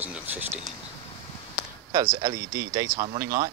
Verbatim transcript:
two thousand fifteen. That was L E D daytime running light.